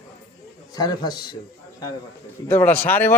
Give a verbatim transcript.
সাড়ে পাঁচশো সাড়ে পাঁচশো